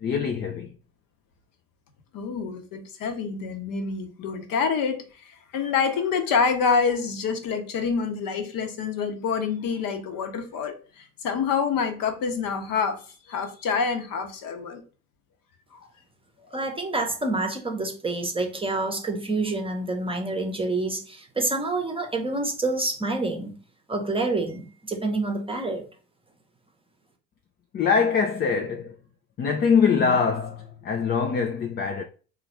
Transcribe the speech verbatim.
Really heavy. Oh, if it's heavy, then maybe don't carry it. And I think the chai guy is just lecturing on the life lessons while pouring tea like a waterfall. Somehow my cup is now half, half chai and half sermon. Well, I think that's the magic of this place, like chaos, confusion, and then minor injuries. But somehow, you know, everyone's still smiling or glaring, depending on the parrot. Like I said, nothing will last as long as the parrot.